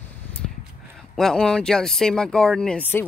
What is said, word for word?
Well, I wanted y'all to see my garden and see